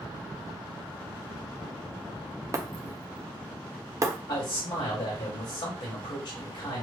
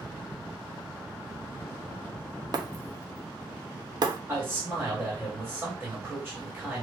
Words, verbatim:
I smiled at him with something approaching kind